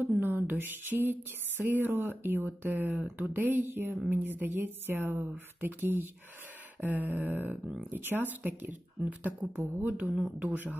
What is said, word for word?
холодно, дощить, сиро, і от Today, мені здається, в такий е, час, в, такі, в таку погоду, ну, дуже гарно.